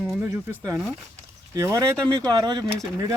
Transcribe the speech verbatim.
ముందు చూపిస్తాను. ఎవరైతే మీకు ఆ రోజు మీడియా